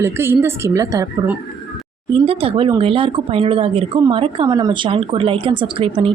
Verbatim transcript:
உங்களுக்கு இந்த ஸ்கீமில் தரப்படும். இந்த தகவல் உங்கள் எல்லாருக்கும் பயனுள்ளதாக இருக்கும். மறக்காமல் நம்ம சேனலுக்கு ஒரு லைக் அண்ட் சப்ஸ்கிரைப் பண்ணி